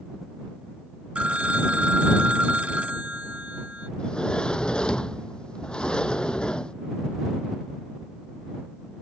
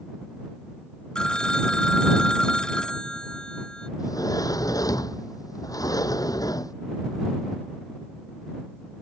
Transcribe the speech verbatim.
(no speech)